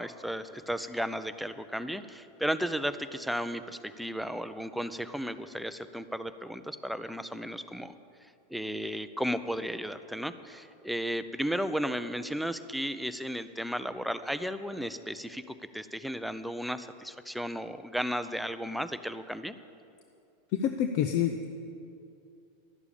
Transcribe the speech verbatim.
estas, estas ganas de que algo cambie. Pero antes de darte quizá mi perspectiva o algún consejo, me gustaría hacerte un par de preguntas para ver más o menos cómo, eh, cómo podría ayudarte, ¿no? Eh, primero, bueno, me mencionas que es en el tema laboral. ¿Hay algo en específico que te esté generando una satisfacción o ganas de algo más, de que algo cambie? Fíjate que sí,